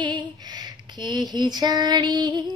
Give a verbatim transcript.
केही जानी